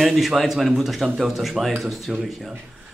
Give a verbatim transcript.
In die Schweiz, meine Mutter stammte aus der Schweiz, aus Zürich, ja.